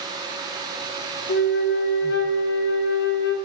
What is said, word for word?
(no speech)